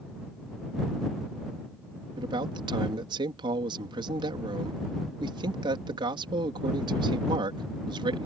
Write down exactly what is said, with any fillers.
At about the time that Saint Paul was imprisoned at Rome, we think that the Gospel according to Saint Mark was written.